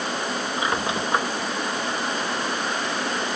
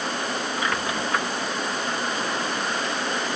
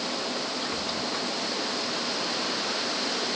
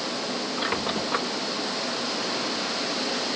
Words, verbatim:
(no speech)